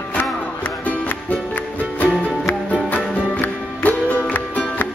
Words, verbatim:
(no speech)